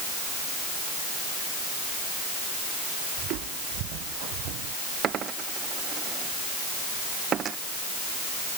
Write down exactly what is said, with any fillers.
(no speech)